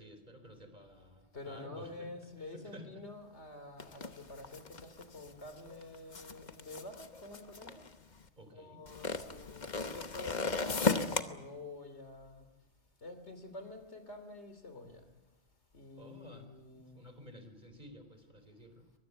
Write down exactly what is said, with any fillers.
Sí, espero que no sepa... Pero no, es, le dicen pino a, a la preparación que se hace con carne de vaca, ¿cómo es correcto? Ok. Con cebolla. Es principalmente carne y cebolla. Y... Oh, una combinación sencilla, pues, por así decirlo.